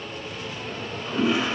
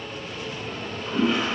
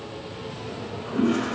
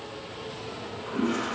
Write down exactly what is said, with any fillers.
(no speech)